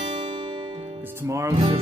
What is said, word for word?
Because tomorrow's just